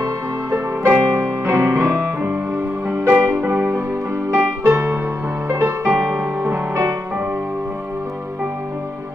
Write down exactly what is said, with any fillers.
(no speech)